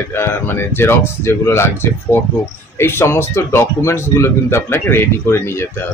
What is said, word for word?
মানে জেরক্স যেগুলো লাগছে, ফটো, এই সমস্ত ডকুমেন্টসগুলো কিন্তু আপনাকে রেডি করে নিয়ে যেতে হবে।